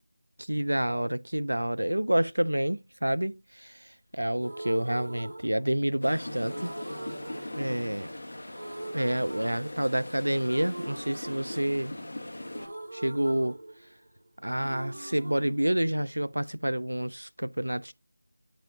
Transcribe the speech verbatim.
Que da hora, que da hora. Eu gosto também, sabe? É algo que eu realmente admiro bastante. É, é, é a tal da academia. Não sei se você chegou a ser bodybuilder, já chegou a participar de alguns campeonatos